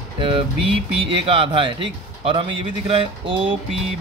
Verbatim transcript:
B P A का आधा है, ठीक। और हमें ये भी दिख रहा है ओ पी